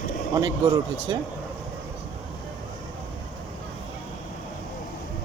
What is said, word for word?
অনেক গরু উঠেছে।